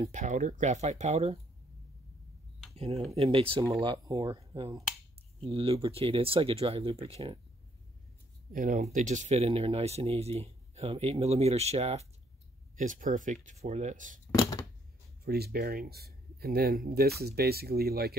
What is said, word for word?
powder, graphite powder. You know, it makes them a lot more um, lubricated. It's like a dry lubricant. And um, they just fit in there nice and easy. Um, eight millimeter shaft is perfect for this, for these bearings. And then this is basically like